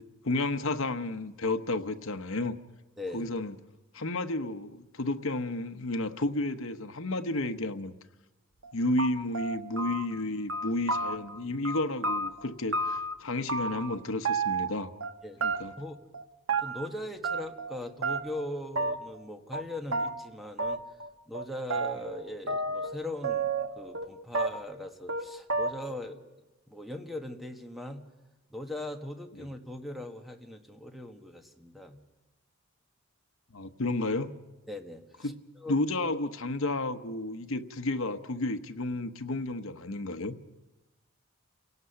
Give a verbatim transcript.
동양 사상 배웠다고 했잖아요. 네. 거기서는 한마디로 도덕경이나 도교에 대해서는 한마디로 얘기하면 유의무의, 무의유의, 무의자연 이거라고 그렇게 강의 시간에 한번 들었었습니다. 예. 그러니까 도, 그 노자의 철학과 도교는 뭐 관련은 있지만은 노자의 뭐 새로운 그 분파라서 노자와 뭐 연결은 되지만 노자 도덕경을 도교라고 하기는 좀 어려운 것 같습니다. 아, 그런가요? 네네. 그 노자하고 장자하고 이게 두 개가 도교의 기본 기본 경전 아닌가요?